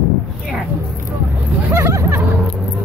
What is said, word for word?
Yeah.